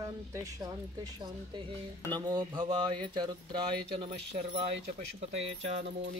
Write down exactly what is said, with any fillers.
शांति शांति शांति। नमो भवाय च रुद्राय च नमः शर्वाय च पशुपतये च नमो